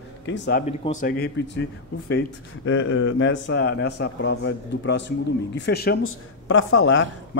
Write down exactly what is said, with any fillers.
Quem sabe ele consegue repetir o feito é, é, nessa, nessa prova do próximo domingo. E fechamos para falar